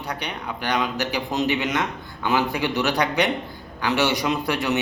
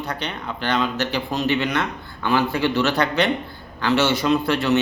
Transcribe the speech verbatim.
থাকে আপনারা আমাদেরকে ফোন দিবেন না, আমাদের থেকে দূরে থাকবেন। আমরা ওই সমস্ত জমি